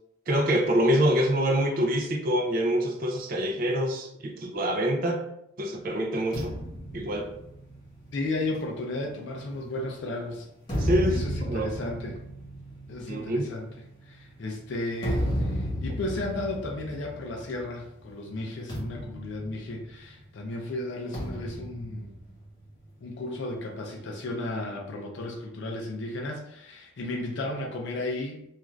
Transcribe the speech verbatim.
Creo que por lo mismo que es un lugar muy turístico y hay muchos puestos callejeros y pues la venta, pues se permite mucho, igual. Sí, hay oportunidad de tomarse unos buenos tragos. Sí, Eso es es no. interesante. Es Ujú. interesante. Este, y pues he andado también allá por la sierra con los mijes, en una comunidad mije. También fui a darles una vez un, un curso de capacitación a promotores culturales indígenas y me invitaron a comer ahí